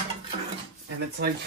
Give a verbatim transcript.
And it's like,